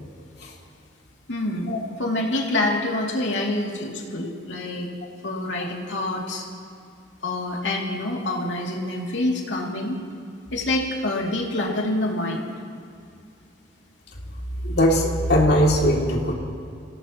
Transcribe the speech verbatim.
Hmm. For mental clarity, also A I is useful, like for writing thoughts or and you know organizing them feels calming. It's like uh, decluttering the mind. That's a nice way to put